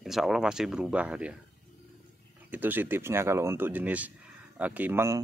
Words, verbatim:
insya Allah pasti berubah dia. Itu sih tipsnya kalau untuk jenis uh, kimeng